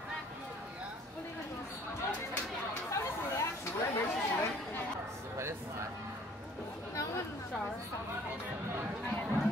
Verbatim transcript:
数嘞，没数嘞。十块的十块。那我们少少。